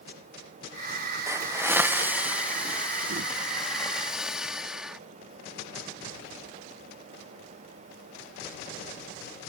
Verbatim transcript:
(no speech)